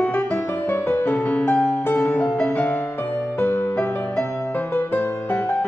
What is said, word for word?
(no speech)